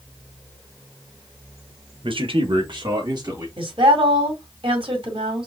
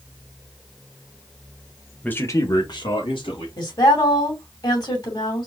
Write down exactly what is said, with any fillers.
Mister Tebrick saw instantly. "Is that all?" answered the mouse.